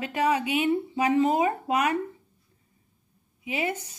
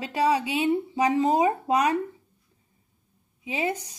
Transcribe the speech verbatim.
Beta again, one more, one, yes,